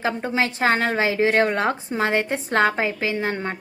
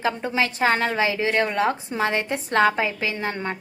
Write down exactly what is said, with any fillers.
Welcome to my channel వైడ్యూరియా vlogs. మాదైతే slab అయిపోయింది అనమాట.